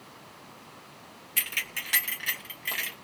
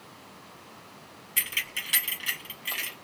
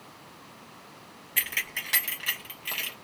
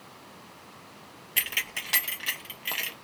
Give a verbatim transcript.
(no speech)